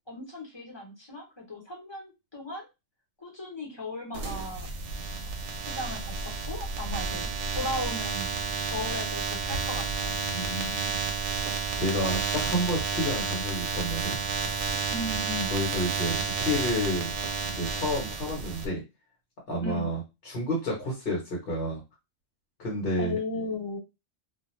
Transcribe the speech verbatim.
엄청 길진 않지만 그래도 삼 년 동안 꾸준히 겨울마다 시장을 갔었고 아마 이제 돌아오는 겨울에도 그렇게 할 것 같아요. 내가 딱 한 번 스키장을 간 적이 있단 말이야. 음음. 거기서 이제 스키를 이제 처음 타봤는데 음. 아마 중급자 코스였을 거야. 근데 오.